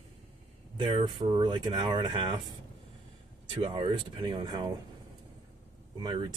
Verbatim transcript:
there for like an hour and a half, two hours, depending on how what my routine